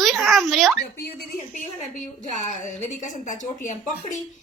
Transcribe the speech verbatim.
પીયુ દીદી પીયુ ને પીયુ વેદિકા સંતા ચોટલી એમ પકડી